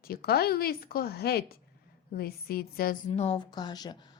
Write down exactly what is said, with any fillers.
Тікай, лисько, геть. Лисиця знов каже: